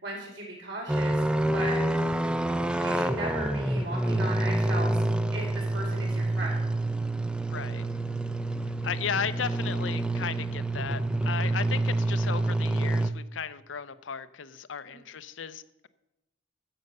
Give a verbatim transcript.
when should you be cautious, but you should never be walking on eggshells if this person is your friend. Right. Uh, yeah, I definitely kind of get that. I, I think it's just over the years we've kind of grown apart because our interest is